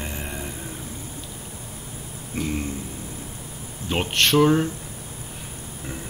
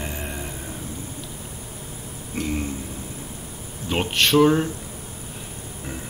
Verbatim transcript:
음, 노출